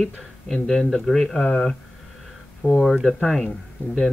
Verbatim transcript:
and then the gray uh for the time, and then